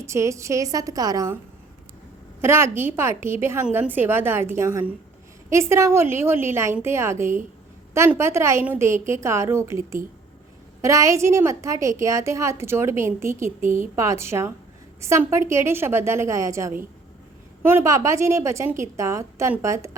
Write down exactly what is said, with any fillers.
ਪਿੱਛੇ ਛੇ ਸੱਤ ਕਾਰਾਂ ਰਾਗੀ ਪਾਠੀ ਬਿਹੰਗਮ ਸੇਵਾਦਾਰ ਦੀਆਂ ਹਨ। ਇਸ ਤਰ੍ਹਾਂ ਹੌਲੀ ਹੌਲੀ ਲਾਈਨ 'ਤੇ ਆ ਗਏ। ਧਨਪਤ ਰਾਏ ਨੂੰ ਦੇਖ ਕੇ ਕਾਰ ਰੋਕ ਲਿੱਤੀ। ਰਾਏ ਜੀ ਨੇ ਮੱਥਾ ਟੇਕਿਆ ਅਤੇ ਹੱਥ ਜੋੜ ਬੇਨਤੀ ਕੀਤੀ, ਪਾਤਸ਼ਾਹ ਸੰਪਟ ਕਿਹੜੇ ਸ਼ਬਦ ਦਾ ਲਗਾਇਆ ਜਾਵੇ। ਹੁਣ ਬਾਬਾ ਜੀ ਨੇ ਬਚਨ ਕੀਤਾ, ਧਨਪਤ